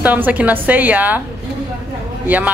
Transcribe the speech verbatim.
Estamos aqui na C e A e a